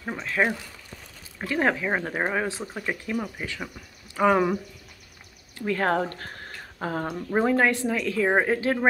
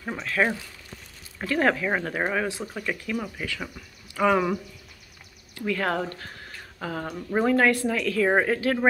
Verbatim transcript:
Look at my hair. I do have hair under there. I always look like a chemo patient. Um, we had um, really nice night here. It did rain.